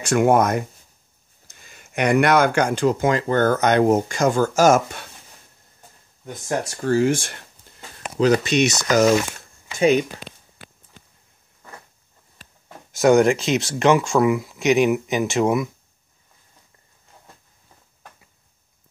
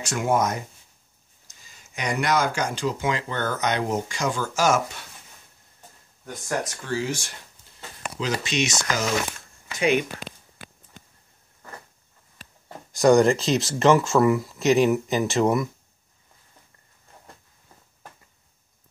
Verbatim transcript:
X and Y. And now I've gotten to a point where I will cover up the set screws with a piece of tape so that it keeps gunk from getting into them.